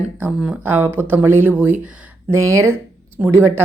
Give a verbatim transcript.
പുത്തമ്പള്ളിയിൽ പോയി നേരെ മുടി വെട്ടാൻ